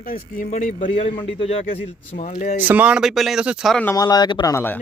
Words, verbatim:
ਤਾਂ ਸਕੀਮ ਬਣੀ ਬਰੀ ਵਾਲੀ ਮੰਡੀ ਤੋਂ ਜਾ ਕੇ ਅਸੀਂ ਸਮਾਨ ਲਿਆਏ। ਸਮਾਨ ਬਈ ਪਹਿਲਾਂ ਇਹ ਦੱਸੋ ਸਾਰਾ ਨਵਾਂ ਲਾਇਆ ਕਿ ਪੁਰਾਣਾ ਲਾਇਆ?